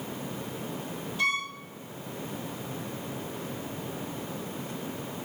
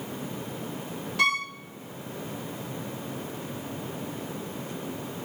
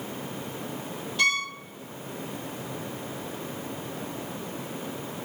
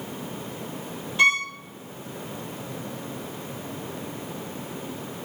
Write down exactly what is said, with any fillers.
(no speech)